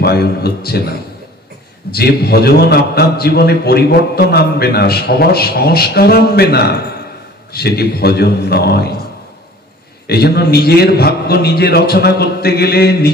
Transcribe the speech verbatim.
রূপায়ণ হচ্ছে না। যে ভজন আপনার জীবনে পরিবর্তন আনবে না, সবার সংস্কার আনবে না, সেটি ভজন নয়। এই জন্য নিজের ভাগ্য নিজে রচনা করতে গেলে